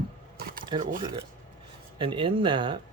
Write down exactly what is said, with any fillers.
and ordered it. And in that,